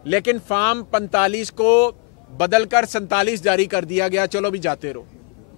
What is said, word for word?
लेकिन फार्म पैंतालीस को बदलकर सैंतालीस जारी कर दिया गया, चलो भी जाते रहो।